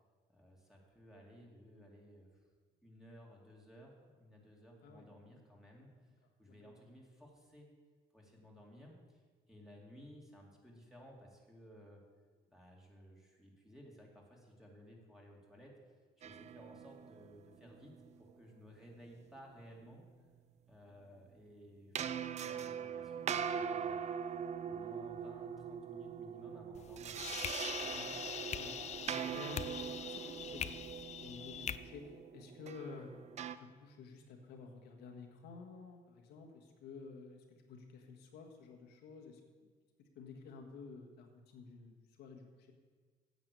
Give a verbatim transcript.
Heu, ça peut aller de allez, une heure, deux heures, une à deux heures Ah pour ouais, m'endormir quand même, d'accord, où je vais OK. entre guillemets «forcer» pour essayer de m'endormir et la nuit, c'est un petit peu différent parce que, heu, bah, je je suis épuisé, mais c'est vrai que parfois si je dois me lever pour aller aux toilettes, je vais essayer de faire en sorte de de faire vite pour que je me réveille pas réellement, heu et je vais quand même l'impression de mettre, heu, au moins vingt trente minutes minimum à m'endormir. Au niveau du coucher, est-ce que, heu, tu te couches juste après avoir regardé un écran, par exemple? Est-ce que, heu, est-ce que tu bois du café le soir, ce genre de choses? Est-ce est-ce que tu peux me décrire un peu, heu, ta routine du du soir et du coucher?